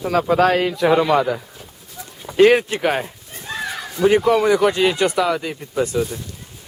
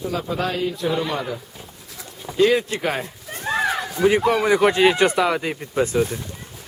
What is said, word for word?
Нападає інша громада. І він втікає. Бо нікому не хоче нічого ставити і підписувати.